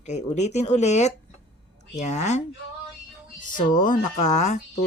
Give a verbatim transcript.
Okay, ulitin ulit. Yan. So, naka two